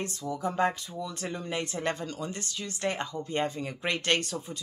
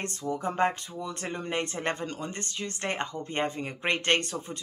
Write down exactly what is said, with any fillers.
Welcome back to World Illuminator eleven on this Tuesday. I hope you're having a great day. So for